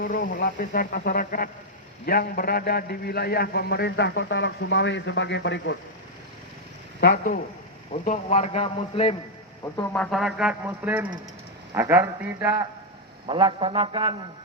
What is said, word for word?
seluruh lapisan masyarakat yang berada di wilayah pemerintah Kota Lok Sumawe sebagai berikut. Satu, untuk warga muslim, untuk masyarakat muslim agar tidak melaksanakan